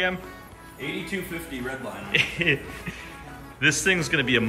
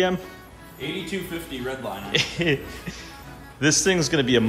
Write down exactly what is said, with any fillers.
eighty-two fifty red line. This thing's gonna be a